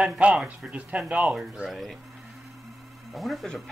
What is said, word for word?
ten comics for just ten dollars. Right. I wonder if there's a